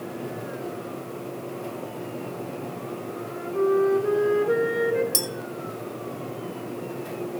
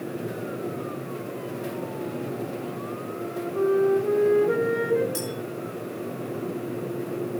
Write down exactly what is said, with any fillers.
(no speech)